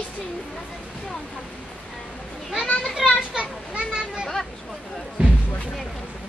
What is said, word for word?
Мама, трошки. Мама,